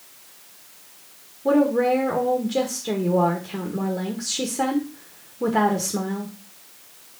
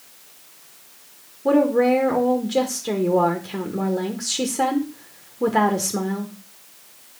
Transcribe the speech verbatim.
"What a rare old jester you are, Count Marlanx," she said, without a smile.